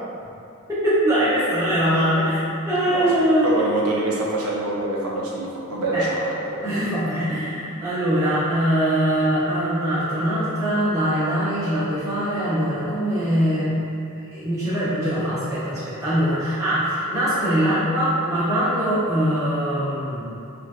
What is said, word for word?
Dai, questa non era male. No, sono proprio nei motori che sto facendo ora che fanno schifo. Vabbè, Eh, lasciamo perdere. vabbè. Allora, eh, ah, un'altra, un'altra. Dai, dai, ce la puoi fare. Allora, come... Il mio cervello già va. Aspetta, aspetta. Allora, ah, nasco nell'acqua, ma quando... ehm,